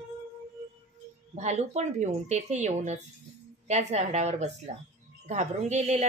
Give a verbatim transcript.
भालू पण भिवून तेथे येऊनच त्या झाडावर बसला. घाबरून गेलेला